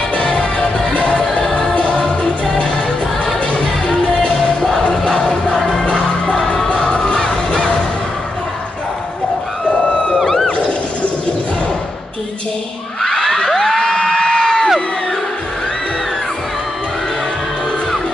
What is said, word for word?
D J